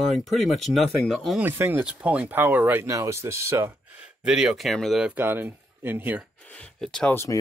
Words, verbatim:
Pretty much nothing. The only thing that's pulling power right now is this uh, video camera that I've got in, in here. It tells me